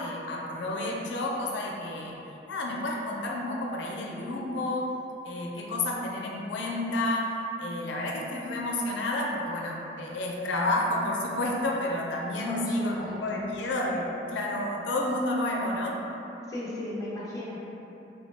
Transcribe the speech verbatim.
eh, aprovecho, cosa de que, nada, me puedas contar un poco por ahí del grupo, eh, qué cosas tener en cuenta. Eh, la verdad que estoy re emocionada porque, bueno, eh, es trabajo, por supuesto, pero también sí con un poco de miedo de, claro, todo un mundo nuevo, ¿no? Sí, sí, me imagino.